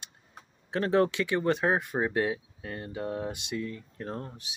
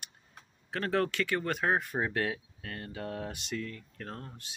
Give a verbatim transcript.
gonna go kick it with her for a bit and uh, see, you know, see